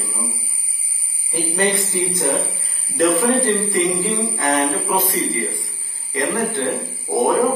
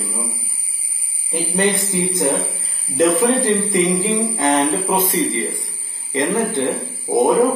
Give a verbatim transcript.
It makes teacher definite in thinking and procedures. എന്നിട്ട് ഓരോ